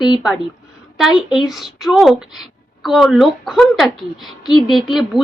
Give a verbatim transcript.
বুঝতেই পারি। তাই এই স্ট্রোক লক্ষণটা কি কি দেখলে